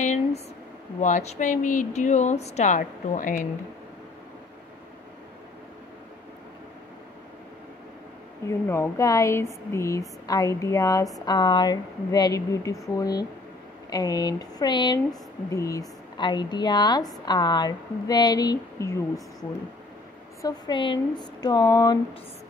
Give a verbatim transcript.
Friends, watch my video start to end. You know guys, these ideas are very beautiful, and friends, these ideas are very useful. So friends, don't